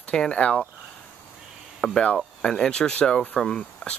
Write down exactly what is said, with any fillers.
left hand out about an inch or so from